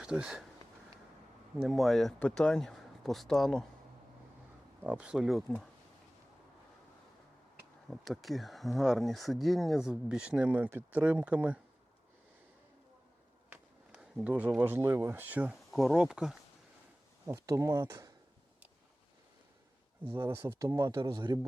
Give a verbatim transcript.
Хтось не має питань по стану. Абсолютно. От такі гарні сидіння з бічними підтримками. Дуже важливо, що коробка, автомат. Зараз автомати розгрібають.